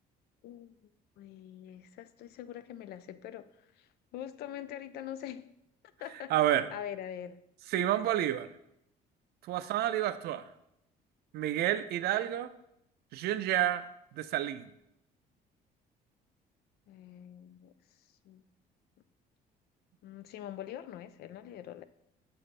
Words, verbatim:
Uy, esa estoy segura que me la sé, pero justamente ahorita no sé. A A ver, ver, a ver. Simón Bolívar, Toussaint Louverture, Miguel Hidalgo, Jean-Jacques Dessalines. Eh, s- mm, Simón Bolívar no es, él no lideró la...